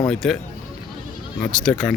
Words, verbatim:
అయితే నచ్చితే కాంటాక్ట్